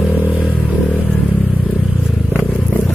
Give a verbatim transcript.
(no speech)